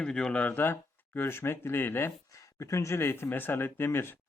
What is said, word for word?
videolarda görüşmek dileğiyle. Bütüncül Eğitim Esalet Demir